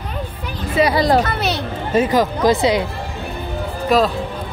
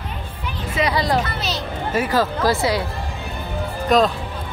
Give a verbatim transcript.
Say hello. Coming. Here you go. Go say it. Go.